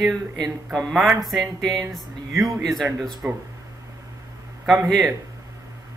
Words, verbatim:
In command sentence, you is understood. Come here.